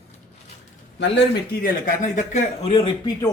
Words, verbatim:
നല്ലൊരു മെറ്റീരിയൽ, കാരണം ഇതൊക്കെ ഒരു റിപ്പീറ്റ്